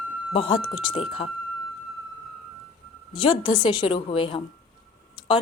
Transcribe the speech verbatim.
बहुत कुछ देखा। युद्ध से शुरू हुए हम और